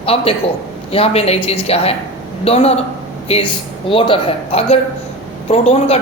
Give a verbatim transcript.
अब देखो यहाँ पे नई चीज़ क्या है, डोनर इज वाटर है। अगर प्रोटॉन का